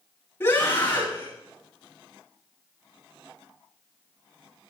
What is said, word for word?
(no speech)